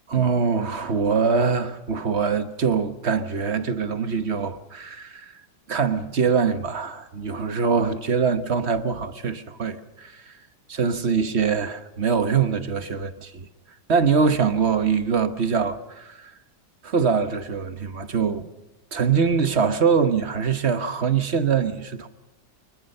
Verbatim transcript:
哦，我我就感觉这个东西就看阶段吧，有时候阶段状态不好，确实会深思一些没有用的哲学问题。那你有想过一个比较复杂的哲学问题吗？就曾经的小时候的你，还是现和你现在的你是同？